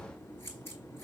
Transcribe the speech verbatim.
(no speech)